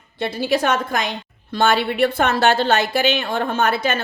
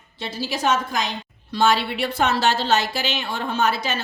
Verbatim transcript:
चटनी के साथ खाएं। हमारी वीडियो पसंद आए तो लाइक करें और हमारे चैनल